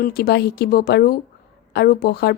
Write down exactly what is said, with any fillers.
কিবা শিকিব পাৰোঁ আৰু পঢ়াৰ